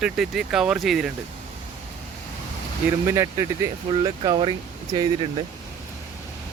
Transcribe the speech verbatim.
നെട്ടിട്ടിട്ട് cover ചെയ്തിട്ടുണ്ട്. ഇരുമ്പ് നെട്ടിട്ടിട്ട് full covering ചെയ്തിട്ടുണ്ട്.